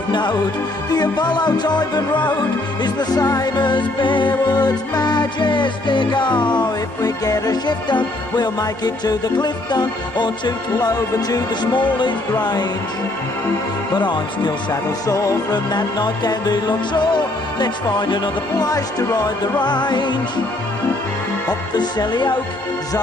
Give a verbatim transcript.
Note, the Apollo Tyburn Road is the same as Bearwood's Majestic. Oh, if we get a shift done, we'll make it to the Clifton or tootle over to the Smallheath Grange. But I'm still saddle sore from that night down the Luxor. Let's find another place to ride the range. Up the Selly Oak